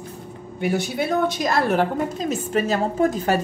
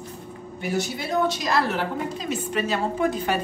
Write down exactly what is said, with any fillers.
veloci veloci. Allora, come premis prendiamo un po' di farina